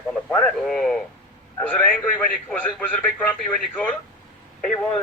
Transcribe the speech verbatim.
on the planet. Oh. Was it angry when you, was it, was it a bit grumpy when you caught it? He was.